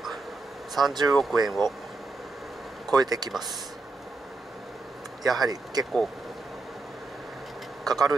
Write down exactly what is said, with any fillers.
さんじゅうおくえんを超えてきます。やはり結構かかる